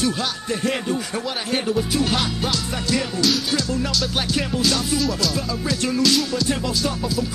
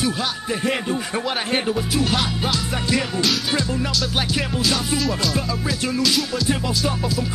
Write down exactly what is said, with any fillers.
Too hot to handle, and what I handle is too hot. Rocks I gamble, scribble numbers like Campbell's. I'm super, the original trooper, tempo stomper from